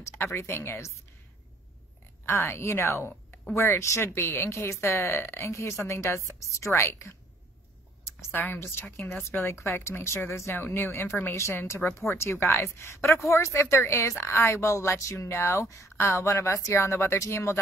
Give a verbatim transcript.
everything is, uh, you know, where it should be in case the, in case something does strike. Sorry, I'm just checking this really quick to make sure there's no new information to report to you guys. But of course, if there is, I will let you know. Uh, one of us here on the weather team will